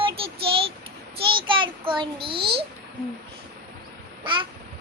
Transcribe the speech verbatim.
చేయి కడుక్కోండి.